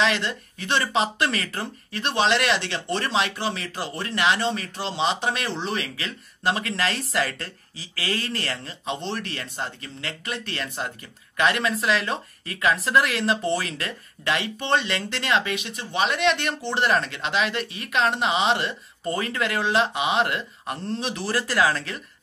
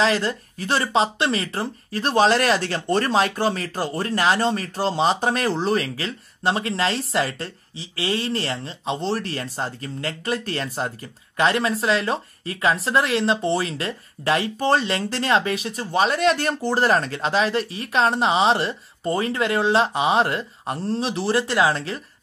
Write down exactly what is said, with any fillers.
അതായത് ഇതൊരു പത്ത് മീറ്ററും ഇത് വളരെയധികം ഒരു മൈക്രോമീറ്ററോ ഒരു നാനോമീറ്ററോ മാത്രമേ ഉള്ളൂ എങ്കിൽ നമുക്ക് നൈസായിട്ട് ഈ എയിനെ അങ്ങ് അവോയ്ഡ് ചെയ്യാൻ സാധിക്കും, നെഗ്ലക്ട് ചെയ്യാൻ സാധിക്കും. കാര്യം മനസ്സിലായല്ലോ? ഈ കൺസിഡർ ചെയ്യുന്ന പോയിന്റ് ഡൈപോൾ ലെങ്തിനെ അപേക്ഷിച്ച് വളരെയധികം കൂടുതലാണെങ്കിൽ, അതായത് ഈ കാണുന്ന ആറ് പോയിന്റ് വരെയുള്ള ആറ് അങ്ങ് ദൂരത്തിലാണെങ്കിൽ